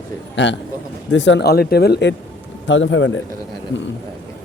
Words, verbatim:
Ah, this one only table eight thousand five hundred.